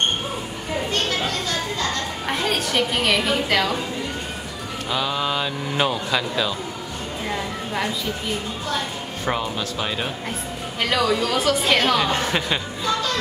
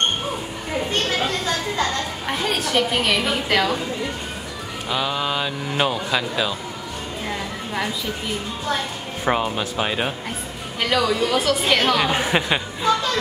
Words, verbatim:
My hand is shaking eh, can you tell? Uh, no, can't tell. Yeah, but I'm shaking. From a spider? I, hello, you also scared, huh?